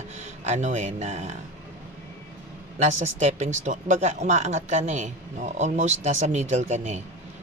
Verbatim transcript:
ano eh, na nasa stepping stone. Baga, umaangat ka na eh. No? Almost nasa middle ka na eh.